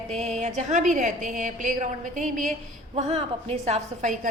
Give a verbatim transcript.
रहते हैं या जहाँ भी रहते हैं, प्लेग्राउंड में कहीं भी है, वहाँ आप अपनी साफ़ सफाई का